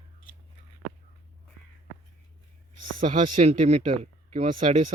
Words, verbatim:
सहा सेंटीमीटर किंवा साडेसहा